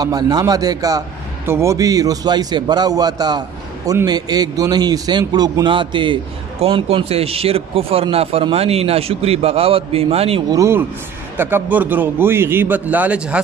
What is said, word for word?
अमलनामा देखा तो वो भी रुसवाई से भरा हुआ था। उनमें एक दो नहीं सैकड़ों गुनाह थे। कौन कौन से? शिर्क, कुफर, नाफरमानी, नाशुक्री, बगावत, बेईमानी, गुरूर, तकब्बुर, दुरुगोई, गीबत, लालच,